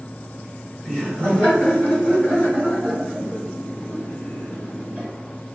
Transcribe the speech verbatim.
(no speech)